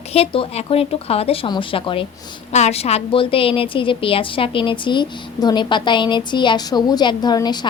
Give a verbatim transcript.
খেত, এখন একটু খাওয়াতে সমস্যা করে। আর শাক বলতে এনেছি যে পেঁয়াজ শাক এনেছি, ধনে পাতা এনেছি, আর সবুজ এক ধরনের শাক